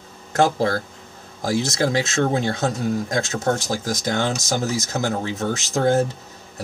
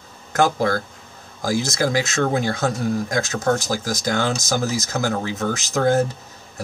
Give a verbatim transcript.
coupler, uh, you just got to make sure when you're hunting extra parts like this down, some of these come in a reverse thread,